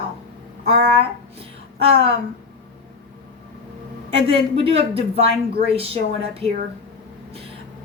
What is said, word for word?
All right. Um, and then we do have divine grace showing up here.